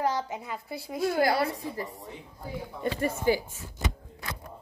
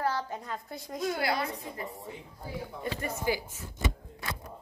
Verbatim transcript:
up and have Christmas trees. If this fits.